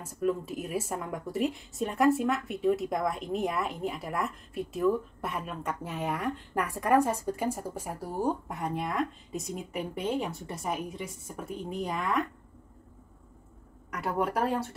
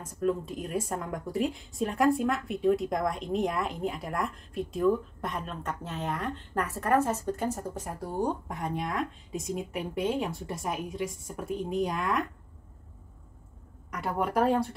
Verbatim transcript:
Sebelum diiris sama Mbak Putri, silahkan simak video di bawah ini ya. Ini adalah video bahan lengkapnya ya. Nah, sekarang saya sebutkan satu persatu bahannya. Di sini tempe yang sudah saya iris seperti ini ya. Ada wortel yang sudah